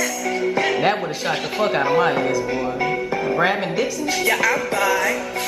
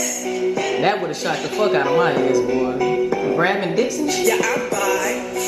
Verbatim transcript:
That would have shot the fuck out of my ass, boy. Grabbing dicks and shit. Yeah, I'm bi.